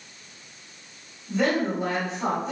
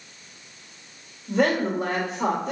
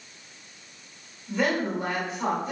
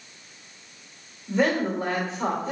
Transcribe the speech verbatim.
Then the lad thought